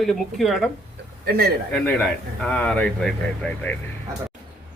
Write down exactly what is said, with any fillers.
മുക്കി വേണം എണ്ണയിലിടാൻ എണ്ണയിടാൻ ആ right right right right right